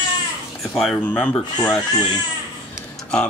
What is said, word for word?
if I remember correctly. Um,